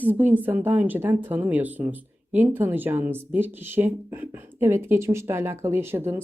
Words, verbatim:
Siz bu insanı daha önceden tanımıyorsunuz. Yeni tanıyacağınız bir kişi. Evet, geçmişle alakalı yaşadığınız